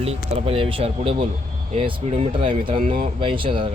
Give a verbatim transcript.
त्याला पण या विषयावर पुढे बोलू. हे स्पीडोमीटर आहे मित्रांनो, ब्याऐंशी हजार